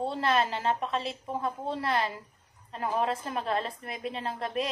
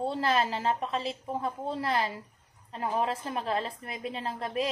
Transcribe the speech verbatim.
Hapunan, na napakalit pong hapunan. Anong oras na? Mag-aalas nuwebe na ng gabi.